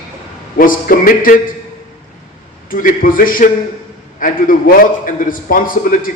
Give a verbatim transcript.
was committed to the position and to the work and the responsibility